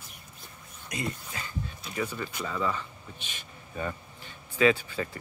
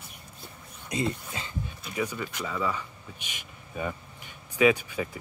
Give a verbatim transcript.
he, he goes a bit flatter, which, you know, it's there to protect the